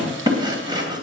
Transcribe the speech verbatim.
(no speech)